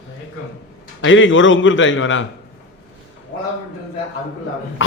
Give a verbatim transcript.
ஐரிக்கு ஒரு உங்களுக்கு ட்ரெயின் வரா